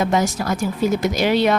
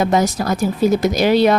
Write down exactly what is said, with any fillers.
labas ng ating Philippine area